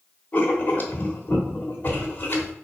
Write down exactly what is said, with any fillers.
(no speech)